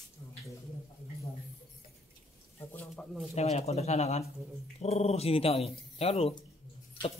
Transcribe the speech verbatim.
Aku nampak memang. Tengok ya, kontak sana kan. Brrr, sini tengok nih. Tengok dulu. Tep.